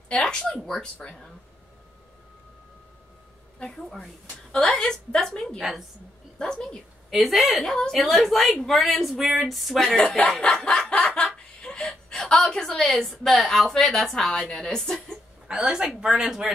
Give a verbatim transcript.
It actually works for him. Like, who are you? Oh, that is, that's Mingyu. That's, that's Mingyu. Is it? Yeah, that's It Mingyu. Looks like Vernon's weird sweater thing. Oh, because of his, the outfit? That's how I noticed. It looks like Vernon's weird